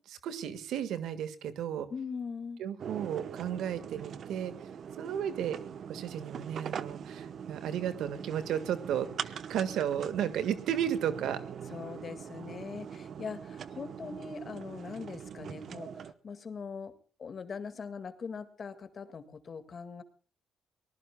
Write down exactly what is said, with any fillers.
少し整理じゃないですけど、うーん。両方を考えてみて、その上でご主人にはね、あの、あありがとうの気持ちをちょっと感謝をなんか言ってみるとか。そうですね。いや、ほんとにあの、なんですかね、こう、ま、その、おの旦那さんが亡くなった方のことをかんが